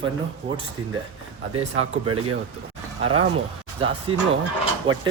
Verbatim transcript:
ಟಿಫನ್ನು oats ತಿಂದೆ, ಅದೇ ಸಾಕು ಬೆಳಗ್ಗೆ ಹೊತ್ತು. ಆರಾಮು, ಜಾಸ್ತಿನೂ ಹೊಟ್ಟೆ